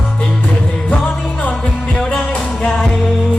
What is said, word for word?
ให้เพื่อนให้ร้อนให้นอนคนเดียวได้ยังไง